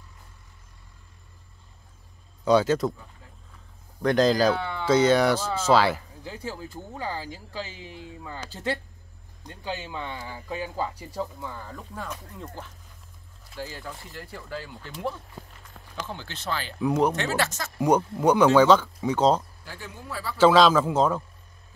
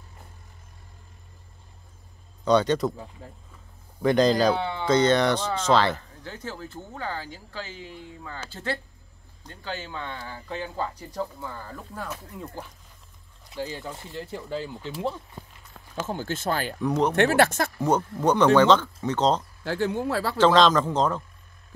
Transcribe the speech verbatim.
Rồi tiếp tục. Bên đây là, là cây uh, xoài. Giới thiệu với chú là những cây mà chưa Tết, những cây mà cây ăn quả trên chậu mà lúc nào cũng nhiều quả. Đây cháu xin giới thiệu đây một cây muỗng. Nó không phải cây xoài ạ. Muỗng. Thế mới đặc sắc. Muỗng, muỗng ở ngoài muỗng. Bắc mới có. Đấy, cây muỗng ngoài Bắc. Trong Nam là không có đâu.